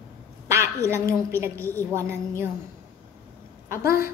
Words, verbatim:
Tai lang yung pinag-iiwanan nyo. Aba,